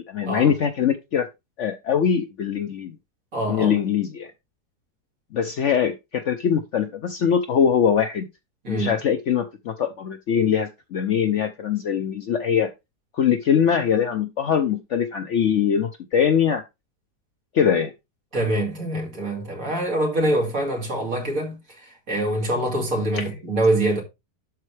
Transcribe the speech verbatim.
الأمان، مع إن اه فيها كلمات كتيرة آه، قوي بالإنجليزي، اه من اه الإنجليزي يعني. بس هي كتركيب مختلفة، بس النطق هو هو واحد. مش امم هتلاقي كلمة بتتنطق مرتين ليها استخدامين ليها كلام زي الإنجليزي، لا، هي كل كلمة هي ليها نطقها المختلف عن أي نطق تاني كده يعني. تمام تمام تمام تمام، آه، ربنا يوفقنا ان شاء الله كده. آه، وان شاء الله توصل لما تتمناه زياده.